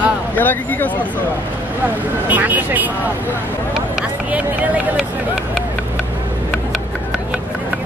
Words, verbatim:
এর আগে কি কাজ করছো? মাদ্রাসায় আজকে এক দিনে লেগে লইছি।